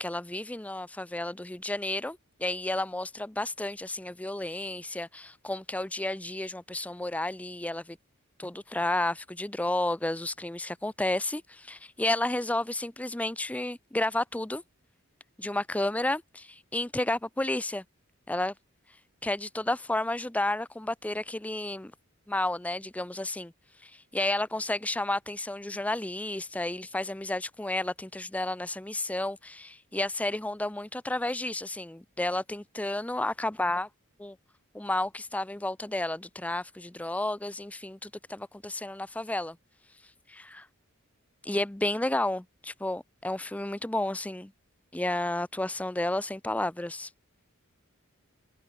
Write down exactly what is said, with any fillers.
que ela vive na favela do Rio de Janeiro, e aí ela mostra bastante, assim, a violência, como que é o dia a dia de uma pessoa morar ali, e ela vê todo o tráfico de drogas, os crimes que acontecem, e ela resolve simplesmente gravar tudo de uma câmera e entregar para a polícia. Ela quer de toda forma ajudar a combater aquele mal, né, digamos assim. E aí ela consegue chamar a atenção de um jornalista, e ele faz amizade com ela, tenta ajudar ela nessa missão. E a série ronda muito através disso, assim, dela tentando acabar com o mal que estava em volta dela, do tráfico de drogas, enfim, tudo que estava acontecendo na favela. E é bem legal, tipo, é um filme muito bom, assim. E a atuação dela sem palavras.